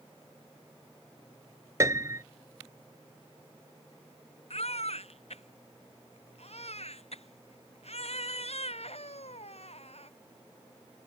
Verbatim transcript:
(no speech)